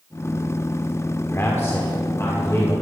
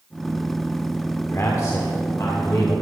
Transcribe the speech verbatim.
Perhaps if I leave